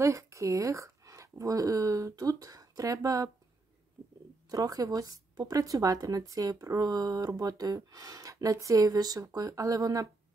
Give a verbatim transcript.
легких. Тут треба трохи ось попрацювати над цією роботою, над цією вишивкою, але вона